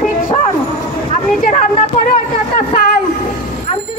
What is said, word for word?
Fiction, আপনি যে রান্না করে ওইটা একটা সায়েন্স।